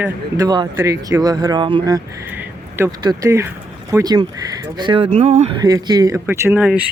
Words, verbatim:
два-три кілограми. Тобто ти потім все одно, які починаєш